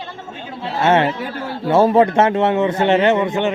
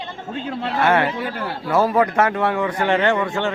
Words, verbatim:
November தாண்டுவாங்க ஒரு சிலர் ஒரு சிலர்